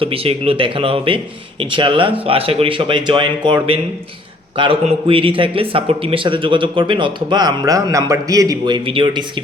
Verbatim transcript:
বিষয়গুলো দেখানো হবে ইনশাআল্লাহ। তো আশা করি সবাই জয়েন করবেন। কারো কোনো কুয়েরি থাকলে সাপোর্ট টিমের সাথে যোগাযোগ করবেন, অথবা আমরা নাম্বার দিয়ে দিব এই ভিডিও ডিসক্রিপশন